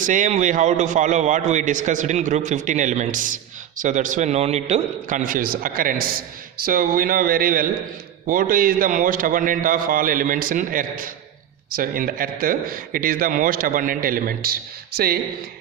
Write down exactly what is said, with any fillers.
same we have to follow what we discussed in group fifteen elements. So that's why no need to confuse occurrence. So we know very well O two is the most abundant of all elements in earth. So in the earth it is the most abundant element. See,